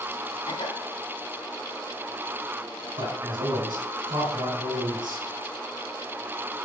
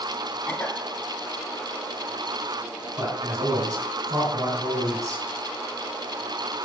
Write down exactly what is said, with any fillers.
Okay. Well, as always, mark around the rules.